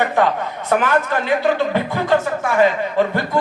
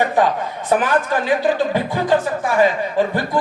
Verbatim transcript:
सकता, समाज का नेतृत्व भिक्षु कर सकता है और भिक्षु